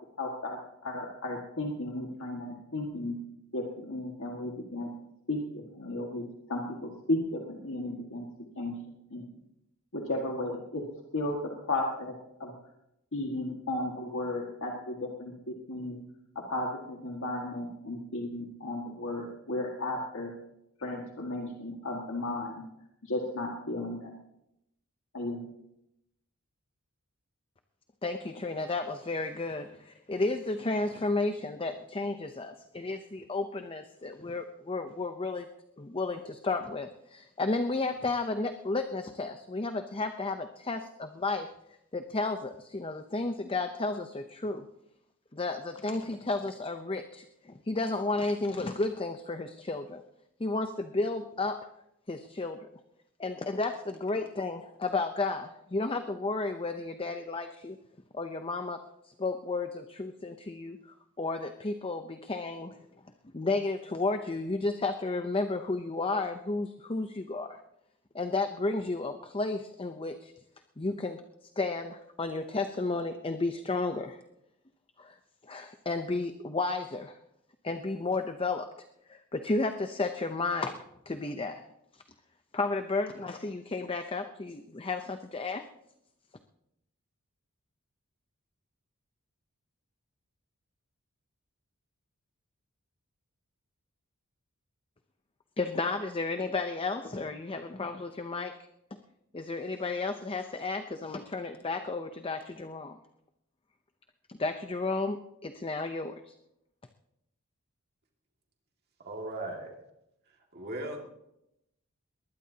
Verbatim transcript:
help our our our thinking, we train our thinking differently, and we begin to speak differently, or we some people speak differently, and it begins to change their thinking. Whichever way, it's still the process of feeding on the word. That's the difference between a positive environment and feeding on the word. We're after transformation of the mind, just not feeling better. I yield. Thank you, Trina. That was very good. It is the transformation that changes us. It is the openness that we're we're we're really willing to start with, and then we have to have a litmus test. We have a, have to have a test of life that tells us, you know, the things that God tells us are true. The the things He tells us are rich. He doesn't want anything but good things for His children. He wants to build up His children. And, and that's the great thing about God. You don't have to worry whether your daddy likes you, or your mama spoke words of truth into you, or that people became negative towards you. You just have to remember who you are and whose whose you are. And that brings you a place in which you can stand on your testimony and be stronger and be wiser and be more developed. But you have to set your mind to be that. Prophet Burton, I see you came back up. Do you have something to add? If not, is there anybody else, or are you having problems with your mic? Is there anybody else that has to add? Because I'm going to turn it back over to Doctor Jerome. Doctor Jerome, it's now yours. All right. Well,